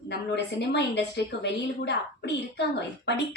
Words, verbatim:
நம்மளோட சினிமா இண்டஸ்ட்ரிக்கு வெளியில் கூட அப்படி இருக்காங்க. படி